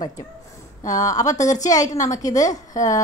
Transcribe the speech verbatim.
പറ്റും. അപ്പോൾ തീർച്ചയായിട്ടും നമുക്കിത്